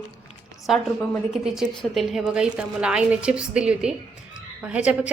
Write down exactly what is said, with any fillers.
साठ रुपयामध्ये किती चिप्स होतील हे बघा. इथं मला आईने चिप्स दिली होती, ह्याच्यापेक्षा